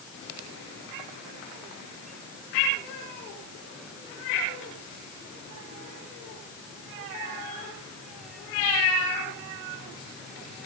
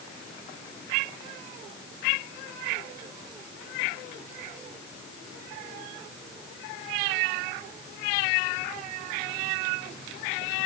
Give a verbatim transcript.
(no speech)